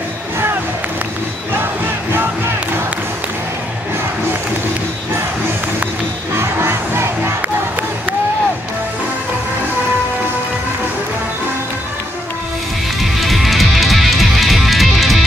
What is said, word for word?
(no speech)